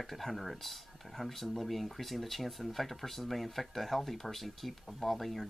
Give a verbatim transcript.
infected hundreds. Hundreds in Libya, increasing the chance that an infected persons may infect a healthy person. Keep evolving your